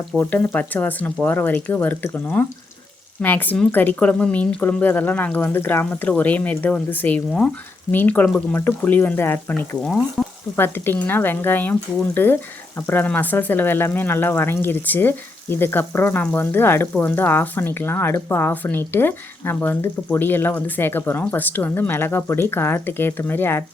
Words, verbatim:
போட்டு அந்த பச்சை வாசனை போகிற வரைக்கும் வறுத்துக்கணும். மேக்ஸிமம் கறி குழம்பு, மீன் குழம்பு அதெல்லாம் நாங்கள் வந்து கிராமத்தில் ஒரே மாரி தான் வந்து செய்வோம். மீன் குழம்புக்கு மட்டும் புளி வந்து ஆட் பண்ணிக்குவோம். இப்போ பார்த்துட்டிங்கன்னா வெங்காயம், பூண்டு, அப்புறம் அந்த மசாலா செலவு எல்லாமே நல்லா வணங்கிருச்சு. இதுக்கப்புறம் நம்ம வந்து அடுப்பை வந்து ஆஃப் பண்ணிக்கலாம். அடுப்பை ஆஃப் பண்ணிவிட்டு நம்ம வந்து இப்போ பொடியெல்லாம் வந்து சேர்க்க போகிறோம். ஃபஸ்ட்டு வந்து மிளகாய் பொடி காரத்துக்கு ஏற்ற மாதிரி ஆட்